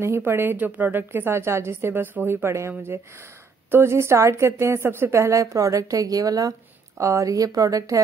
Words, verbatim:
नहीं पड़े, जो प्रोडक्ट के साथ चार्जेस थे बस वही पड़े हैं मुझे। तो जी स्टार्ट करते हैं। सबसे पहला प्रोडक्ट है ये वाला, और ये प्रोडक्ट है